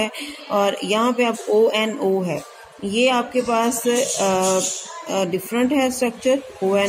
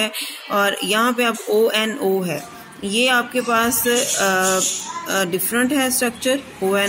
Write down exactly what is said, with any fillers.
है और यहाँ पे अब ओ एन ओ है, ये आपके पास डिफरेंट है स्ट्रक्चर ओ एन